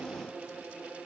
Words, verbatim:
(no speech)